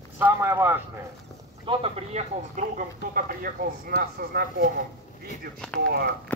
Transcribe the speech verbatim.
Самое важное. Кто-то приехал с другом, кто-то приехал со знакомым. Видит, что